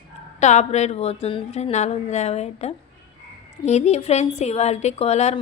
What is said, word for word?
Top rate పోతుంది friend నాలుగు వందల యాభై అట్ట. ఇది ఫ్రెండ్స్ ఇవాళ కోలార్